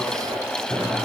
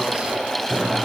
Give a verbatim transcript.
(no speech)